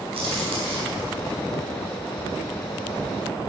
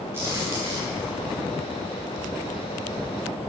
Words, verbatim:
(no speech)